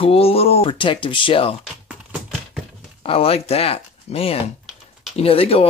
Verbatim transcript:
Cool little protective shell. I like that. Man, you know, they go